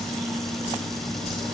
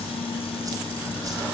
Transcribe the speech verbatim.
(no speech)